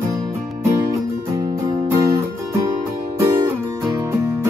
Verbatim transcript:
(no speech)